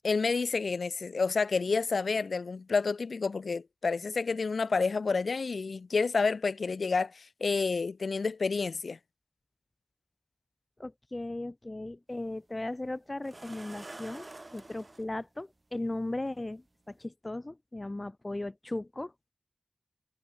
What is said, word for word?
Él me dice que, nece- o sea, quería saber de algún plato típico porque parece ser que tiene una pareja por allá y, y quiere saber, pues quiere llegar eh, teniendo experiencia. Ok, ok. Eh, te voy a hacer otra recomendación, otro plato. El nombre está chistoso, se llama pollo chuco.